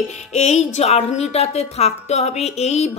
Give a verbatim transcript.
এই জার্নিটাতে থাকতে হবে, এই